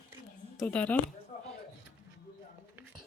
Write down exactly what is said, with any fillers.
তো দাঁড়াও